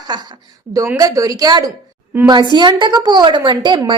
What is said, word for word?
దొంగ దొరికాడు. మసి అంటకపోవడం అంటే